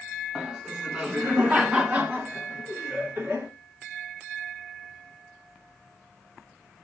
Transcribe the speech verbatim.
(no speech)